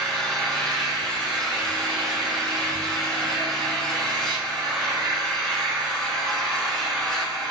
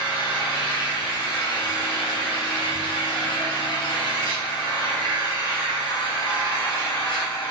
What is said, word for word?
(no speech)